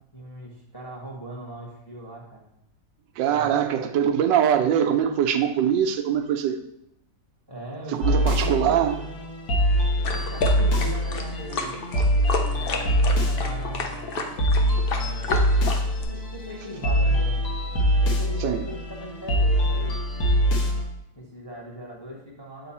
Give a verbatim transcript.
E os caras roubando lá os fios lá, cara. Caraca, tu pegou bem na hora. E aí, como é que foi? Chamou a polícia? Como é que foi isso aí? É, eu Segurança particular? consegui, é, efetivar, né? Sim. Esses aerogeradores ficam lá na